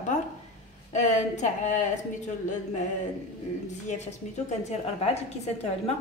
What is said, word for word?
بار نتاع سميتو المزيافه سميتو كندير اربعه الكيسان تاع الماء